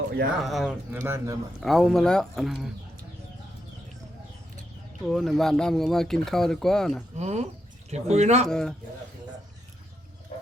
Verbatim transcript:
ยาเอาในบ้านเดิมเอามาแล้วโอ้ในบ้านดำก็มากินข้าวดีกว่านะคุยเนาะ